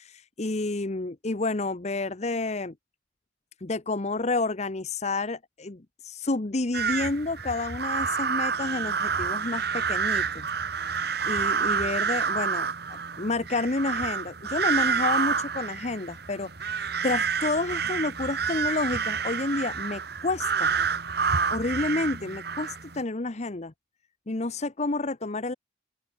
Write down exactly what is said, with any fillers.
Y, mm, y bueno, ver de, de cómo reorganizar, eh, subdividiendo cada una de esas metas en objetivos más pequeñitos y, y ver de, bueno, marcarme una agenda. Yo me manejaba mucho con agendas, pero tras todas estas locuras tecnológicas, hoy en día me cuesta, horriblemente, me cuesta tener una agenda y no sé cómo retomar el